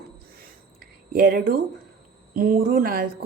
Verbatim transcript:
ಎರಡು ಮೂರು ನಾಲ್ಕು